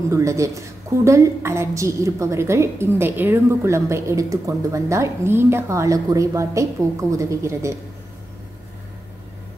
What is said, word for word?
கொண்டுள்ளது. குடல் அலர்ஜி இருப்பவர்கள் இந்த எறும்பு குழம்பை எடுத்து கொண்டு வந்தால் நீண்ட கால குறைபாட்டை போக்க உதவுகிறது.